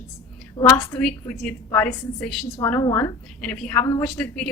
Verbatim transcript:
Last week we did Body Sensations one oh one, and if you haven't watched that video,